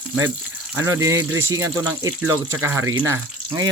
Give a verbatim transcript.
May ano, dinidressingan to ng itlog at saka harina. Ngayon,